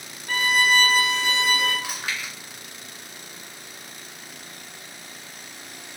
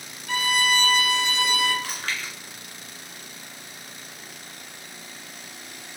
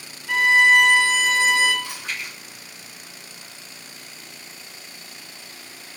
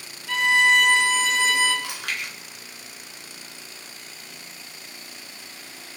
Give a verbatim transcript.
(no speech)